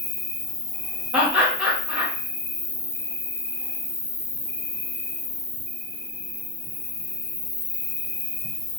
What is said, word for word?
(no speech)